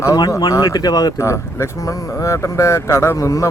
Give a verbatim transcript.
ലക്ഷ്മണൻ ഏട്ടന്റെ കട നിന്ന